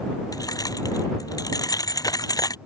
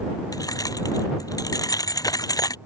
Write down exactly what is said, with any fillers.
(no speech)